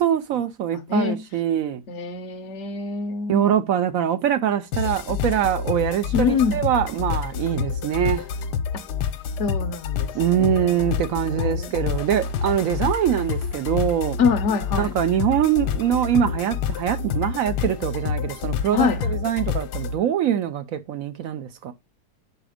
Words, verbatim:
そうそうそう、いっぱいあるし、ヨーロッパだからオペラからしたら、オペラをやる人にしては、まあいいですね。そうなんです。うーんって感じですけど、で、あのデザインなんですけど、なんか日本の今流行って、流行って、まあ流行ってるってわけじゃないけど、そのプロダクトデザインとかだったらどういうのが結構人気なんですか？